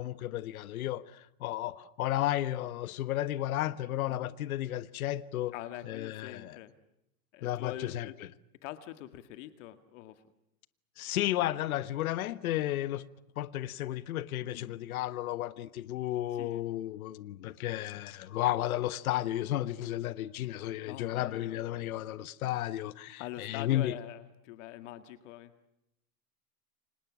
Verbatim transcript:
Comunque praticato. Io ho ho oramai ho superato i quaranta, però la partita di calcetto, Ah beh, quello ehm, sempre. È il la tuo faccio il il sempre. calcio è il tuo preferito? O f Sì, guarda, allora sicuramente è lo sport che seguo di più perché mi piace Mh. praticarlo, lo guardo in TV, Sì. uhm, perché lo a vado allo stadio, io sono tifoso della Reggina, sono di Reggio Oh Calabria, quindi la bello. domenica vado allo stadio, Allo e stadio quindi è più be è magico, eh.